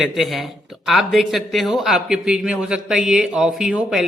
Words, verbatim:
देते हैं तो आप देख सकते हो आपके फ्रिज में हो सकता है ये ऑफ ही हो, पहले